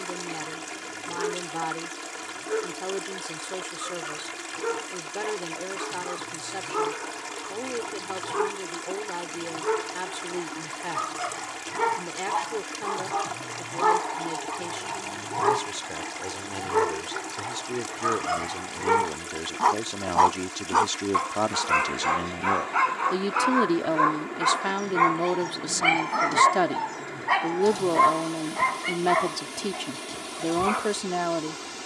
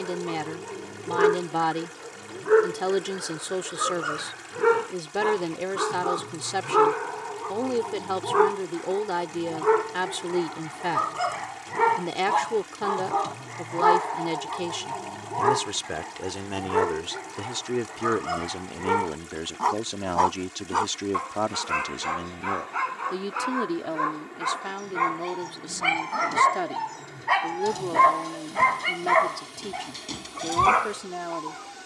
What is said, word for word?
and matter, mind and body, intelligence and social service, is better than Aristotle's conception only if it helps render the old idea obsolete in fact, in the actual conduct of life and education. In this respect, as in many others, the history of Puritanism in England bears a close analogy to the history of Protestantism in Europe. The utility element is found in the motives assigned for the study, the liberal element in methods of teaching, their own personality,